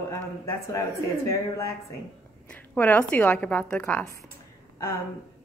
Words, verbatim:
Um, that's what I would say. It's very relaxing. What else do you like about the class? Um,